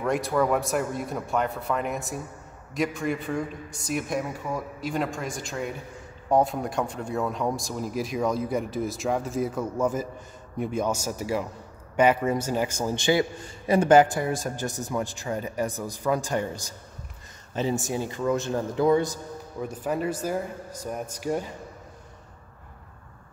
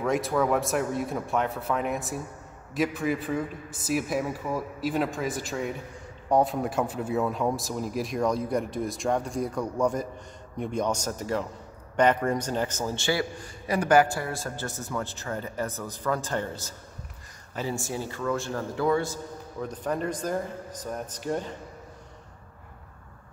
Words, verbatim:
right to our website where you can apply for financing, get pre-approved, see a payment quote, even appraise a trade, all from the comfort of your own home. So when you get here, all you got to do is drive the vehicle, love it, and you'll be all set to go. Back rim's in excellent shape, and the back tires have just as much tread as those front tires. I didn't see any corrosion on the doors or the fenders there, so that's good.